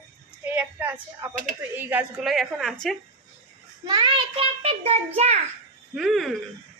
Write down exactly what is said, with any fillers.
এই একটা আছে, আপাতত এই গাছগুলোই এখন আছে। মা এটা একটা দরজা। হুম